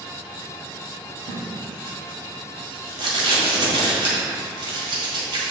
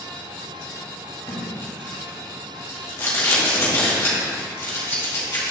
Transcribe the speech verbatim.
(no speech)